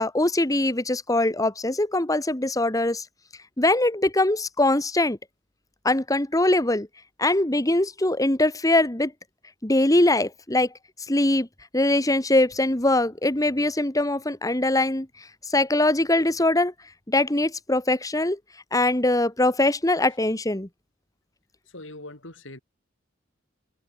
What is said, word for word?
O C D, which is called obsessive compulsive disorders. When it becomes constant, uncontrollable, and begins to interfere with daily life like sleep, relationships, and work, it may be a symptom of an underlying psychological disorder that needs professional and uh, professional attention. So you want to say